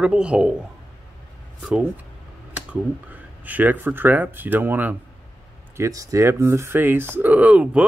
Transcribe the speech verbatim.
portable hole. Cool, cool. Check for traps. You don't want to get stabbed in the face. Oh, boy.